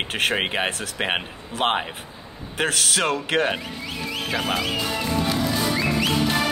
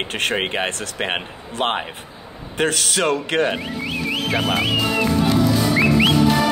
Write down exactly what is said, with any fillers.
to show you guys this band live. They're so good. Check them out.